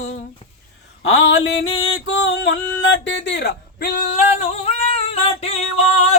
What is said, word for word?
ఆలి నీకు మొన్నటిదిరా పిల్లలు నన్నటి వారు